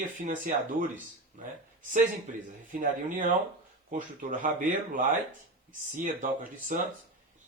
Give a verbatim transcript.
financiadores, né? Seis empresas: Refinaria União, Construtora Rabeiro, Light, C I A, Docas de Santos